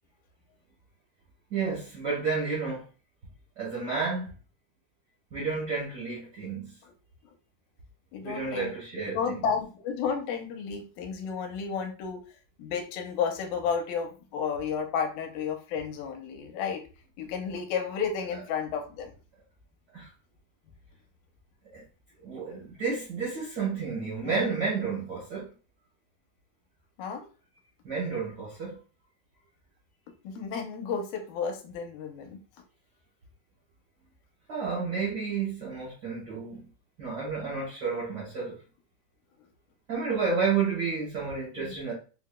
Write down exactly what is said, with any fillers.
Yes, but then, you know, as a man, we don't tend to leak things. You We don't don't like tend to share don't things. tend, you don't tend to leak things. You only want to bitch and gossip about your uh, your partner to your friends only, right? You can leak everything in front of them. W- This this is something new. Men men don't gossip. Huh? Men don't gossip. Men gossip worse than women. Ah, maybe some of them do. No, I'm not, I'm not sure about myself. I mean, why, why would we be someone interested in